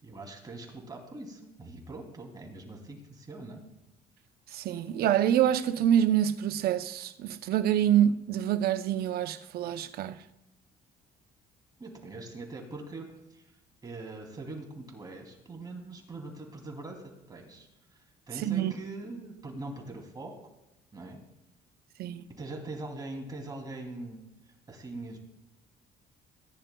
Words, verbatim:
Eu acho que tens que lutar por isso. E pronto, é mesmo assim que funciona. Sim, e olha, eu acho que eu estou mesmo nesse processo, devagarinho, devagarzinho, eu acho que vou lá chegar. Eu também acho assim, até porque, eh, sabendo como tu és, pelo menos para a perseverança que tens. Tens é Sim, que por- não perder o foco, não é? sim. E tens, tens alguém, tens alguém assim